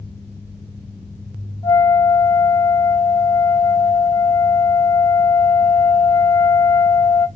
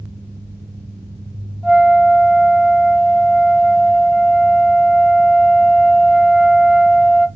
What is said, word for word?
(no speech)